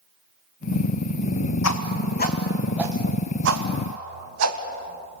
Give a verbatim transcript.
(no speech)